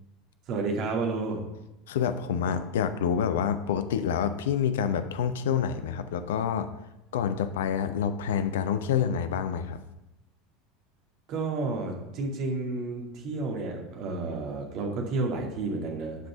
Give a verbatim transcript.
สวัสดีครับวาโลคือแบบผมอะอยากรู้แบบว่าปกติแล้วอะพี่มีการแบบท่องเที่ยวไหนไหมครับแล้วก็ก่อนจะไปอะเราแพลนการท่องเที่ยวยังไงบ้างไหมครับก็จริงๆเที่ยวเนี่ยเออเราก็เที่ยวหลายที่เหมือนกันเนอะ